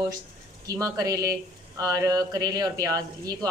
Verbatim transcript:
कीमा करेले और करेले और प्याज, ये तो